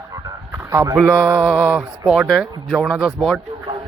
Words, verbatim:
आपला स्पॉट आहे जेवणाचा स्पॉट.